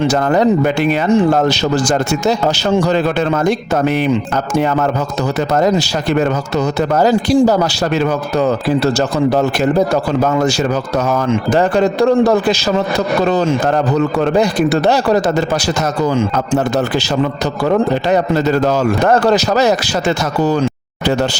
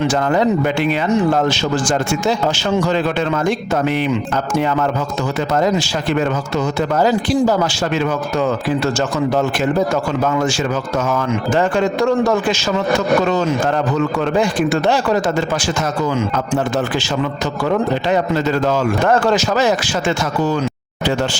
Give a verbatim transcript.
জানালেন ব্যাটিংয়ান লাল সবুজ জার্সিতে অসংখ্য রেকর্ডের মালিক তামিম। আপনি আমার ভক্ত হতে পারেন, সাকিবের ভক্ত হতে পারেন কিংবা মাশরাফির ভক্ত, কিন্তু যখন দল খেলবে তখন বাংলাদেশের ভক্ত হন। দয়া করে তরুণ দলকে সমর্থন করুন। তারা ভুল করবে কিন্তু দয়া করে তাদের পাশে থাকুন। আপনার দলকে সমর্থন করুন, এটাই আপনাদের দল। দয়া করে সবাই একসাথে থাকুন। প্রিয় দর্শক